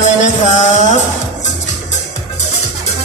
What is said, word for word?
นะครับ